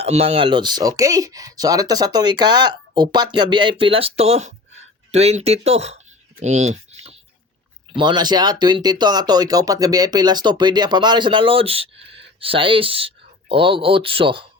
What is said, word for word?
mga lods. Okay? So arita sa atong ika upat nga V I P last to twenty-two. Mm. Mao na siya twenty-two ang ato ika upat nga V I P last to. Pwede ang pamari sa na lods size og eight.